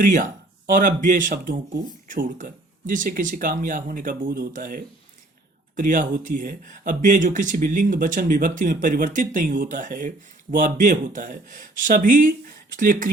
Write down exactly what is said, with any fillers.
क्रिया और अव्यय शब्दों को छोड़कर, जिससे किसी काम या होने का बोध होता है, क्रिया होती है। अव्यय जो किसी भी लिंग वचन विभक्ति में परिवर्तित नहीं होता है, वह अव्यय होता है। सभी इसलिए